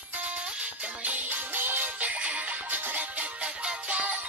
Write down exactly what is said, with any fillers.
(no speech)